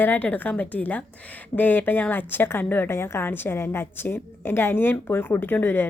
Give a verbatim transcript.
ക്ലിയറായിട്ട് എടുക്കാൻ പറ്റിയില്ല. ദേ ഇപ്പം ഞങ്ങൾ അച്ഛയെ കണ്ടു കേട്ടോ, ഞാൻ കാണിച്ചു തരാം. എൻ്റെ അച്ഛയും എൻ്റെ അനിയൻ പോയി കൂട്ടിക്കൊണ്ട് വരുമായിരുന്നു.